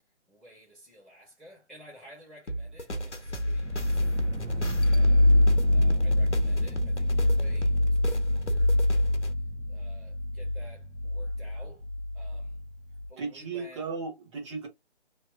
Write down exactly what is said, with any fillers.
way to see Alaska, and I'd highly recommend it. If somebody, uh, I'd recommend it. I think your way is uh, get that worked out. Um, but did you went, go? Did you go?